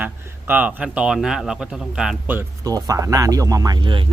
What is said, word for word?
ก็ขั้นตอนนะเราก็จะต้องการเปิดตัวฝาหน้านี้ออกมาใหม่เลย